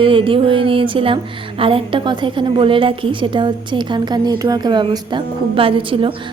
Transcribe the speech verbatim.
Ready হয়ে নিয়েছিলাম। আর একটা কথা এখানে বলে রাখি, সেটা হচ্ছে এখানকার নেটওয়ার্কের ব্যবস্থা খুব বাজে ছিল।